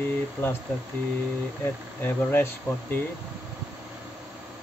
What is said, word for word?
plus thirty-eight average forty